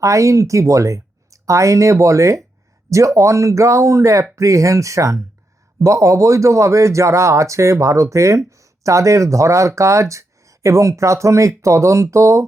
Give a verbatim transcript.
আইন কি বলে? আইনে বলে যে অনগ্রাউন্ড অ্যাপ্রিহেনশন বা অবৈধভাবে যারা আছে ভারতে তাদের ধরার কাজ এবং প্রাথমিক তদন্ত